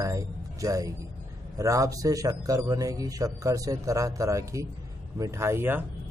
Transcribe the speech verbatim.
जाएगी। राब से शक्कर बनेगी, शक्कर से तरह तरह की मिठाइयाँ